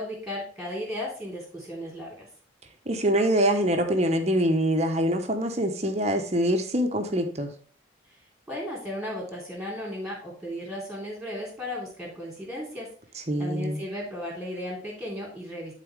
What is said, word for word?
ubicar cada idea sin discusiones largas. Y si una idea genera opiniones divididas, hay una forma sencilla de decidir sin conflictos. Pueden hacer una votación anónima o pedir razones breves para buscar coincidencias. También Sí. sirve probar la idea en pequeño y revisar